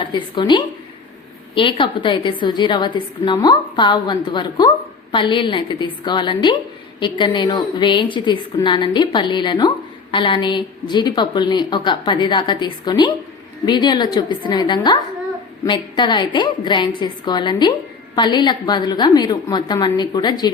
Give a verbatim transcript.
తీసుకొని ఏ కప్పుతో అయితే సూజీ రవ్వ తీసుకున్నామో పావు వంతు వరకు పల్లీలను అయితే తీసుకోవాలండి. ఇక్కడ నేను వేయించి తీసుకున్నానండి పల్లీలను. అలానే జీడిపప్పుల్ని ఒక పది దాకా తీసుకొని వీడియోలో చూపిస్తున్న విధంగా మెత్తగా అయితే గ్రైండ్ చేసుకోవాలండి. పల్లీలకు బదులుగా మీరు మొత్తం అన్ని కూడా